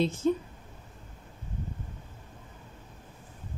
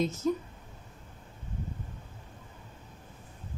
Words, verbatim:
देखिए